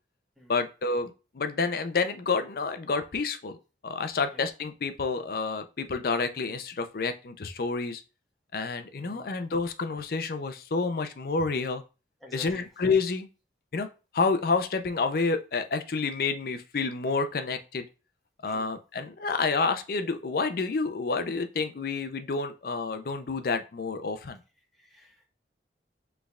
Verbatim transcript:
Hmm. but uh, but then and then it got no it got peaceful. uh, I started Yeah. testing people uh, people directly instead of reacting to stories. And you know and those conversation was so much more real. Isn't Exactly. it crazy? You know how how stepping away uh, actually made me feel more connected. True. uh, and I ask you, do, why do you why do you think we we don't uh, don't do that more often?